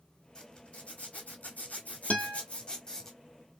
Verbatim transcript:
(no speech)